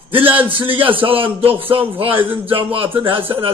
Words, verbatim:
Dilənçiliyə salan doxsan faizin cəmaatın həsənəti